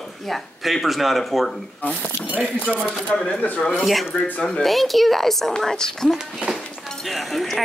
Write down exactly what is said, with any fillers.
Yeah. Paper's not important. Oh. Thank you so much for coming in this early. Hope yeah. you have a great Sunday. Thank you guys so much. Come on. Yeah.